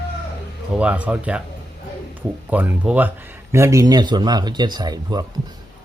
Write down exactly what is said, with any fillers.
เพราะว่าเขาจะผุก่อนเพราะว่าเนื้อดินเนี่ยส่วนมากเขาจะใส่พวก